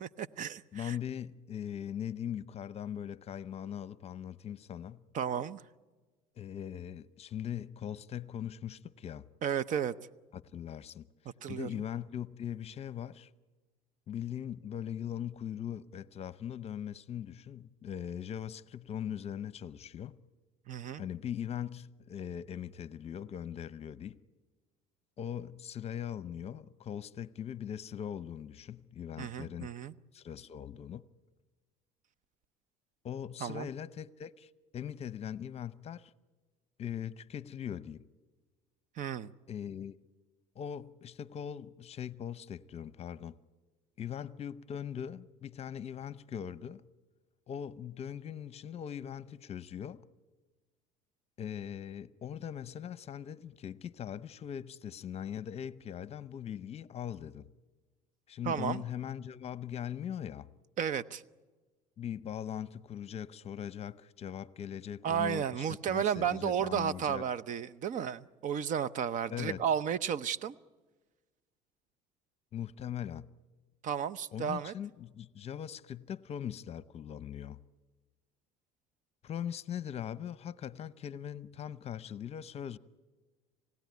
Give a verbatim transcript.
Ben bir e, ne diyeyim yukarıdan böyle kaymağını alıp anlatayım sana. Tamam. E, şimdi Callstack konuşmuştuk ya, Evet, evet. hatırlarsın. Bir de Hatırlıyorum. event loop diye bir şey var. Bildiğin böyle yılanın kuyruğu etrafında dönmesini düşün. E, JavaScript onun üzerine çalışıyor. Hı hı. Hani bir event e, emit ediliyor, gönderiliyor diyeyim. O sıraya alınıyor. Callstack gibi bir de sıra olduğunu düşün. Hı hı. Hı Eventlerin hı. sırası olduğunu. O Tamam. sırayla tek tek emit edilen eventler e, tüketiliyor diyeyim. Hı. E, o işte call şey call stack diyorum pardon. Event loop döndü. Bir tane event gördü. O döngünün içinde o eventi çözüyor. E, orada mesela sen dedin ki git abi şu web sitesinden ya da A P I'den bu bilgiyi al dedin. Şimdi onun Tamam. hemen cevabı gelmiyor ya. Evet. Bir bağlantı kuracak, soracak, cevap gelecek, onu Aynen. işte parse Muhtemelen ben de edecek, orada hata anlayacak. verdi, değil mi? O yüzden hata verdi. Direkt Evet, almaya çalıştım. muhtemelen. Tamam. Onun Devam et. için JavaScript'te promise'ler kullanılıyor. Promise nedir abi? Hakikaten kelimenin tam karşılığıyla söz